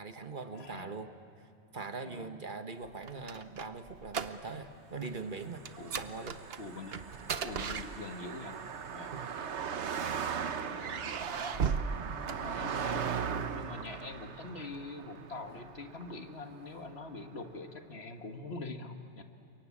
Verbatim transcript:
đi thẳng qua Vũng Tàu luôn. Phà đó vừa chà đi qua khoảng uh, ba mươi phút là mình tới rồi. Nó đi đường biển mà sang qua luôn. Phù mình phù mình gần biển rồi. Nhưng mà nhà em cũng tính đi Vũng Tàu để đi tắm biển anh, nếu anh nói biển đục vậy chắc nhà em cũng không muốn đi đâu.